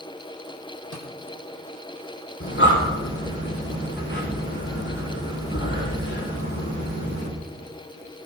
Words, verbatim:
(no speech)